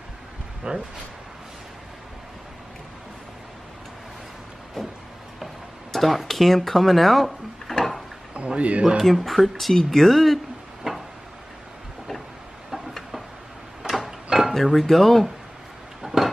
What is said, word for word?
All right. Stock cam coming out. Oh yeah. Looking pretty good. There we go.